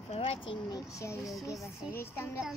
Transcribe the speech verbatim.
for watching. Make sure you give us a thumbs up.